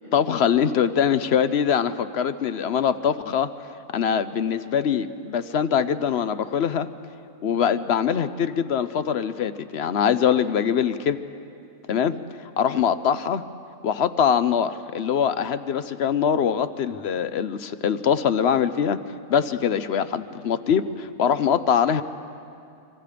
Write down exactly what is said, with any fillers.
الطبخة اللي انت قلتها من شوية دي ده انا فكرتني للأمانة بطبخة انا بالنسبة لي بستمتع جدا وانا باكلها، وبقيت بعملها كتير جدا الفترة اللي فاتت. يعني عايز اقول لك بجيب الكبد تمام، اروح مقطعها واحطها على النار، اللي هو اهدي بس كده النار واغطي ال- ال- الطاسة اللي بعمل فيها بس كده شوية لحد ما تطيب، واروح مقطع عليها